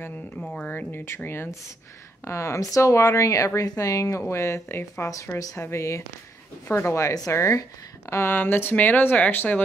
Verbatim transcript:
and more nutrients. Uh, I'm still watering everything with a phosphorus heavy fertilizer. Um, the tomatoes are actually looking